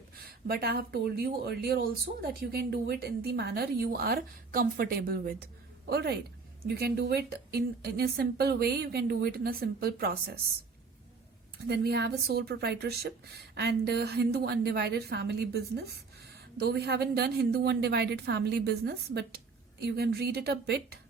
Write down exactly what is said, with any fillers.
but I have told you earlier also that you can do it in the manner you are comfortable with. All right, you can do it in, in a simple way, you can do it in a simple process. Then we have a sole proprietorship and uh, Hindu undivided family business. Though we haven't done Hindu undivided family business, but you can read it a bit